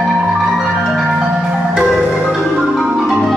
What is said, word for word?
(no speech)